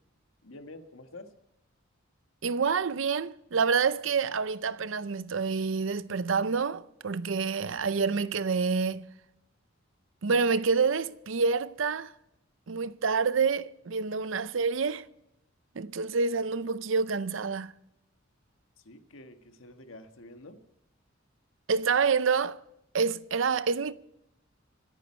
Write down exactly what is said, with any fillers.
Bien, bien, ¿cómo estás? Igual, bien. La verdad es que ahorita apenas me estoy despertando porque ayer me quedé, bueno, me quedé despierta muy tarde viendo una serie, entonces ando un poquillo cansada. Sí, ¿qué, qué serie te quedaste viendo? Estaba viendo, es, era, es mi